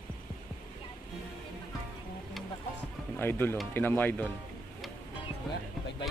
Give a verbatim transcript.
Yung idol oh, tinamo idol.